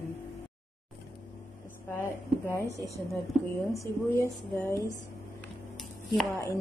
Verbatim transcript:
Tapos pa, guys, isunod ko yung sibuyas, guys. Hiwain